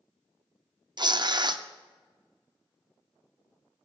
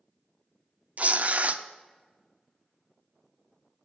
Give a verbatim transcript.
(no speech)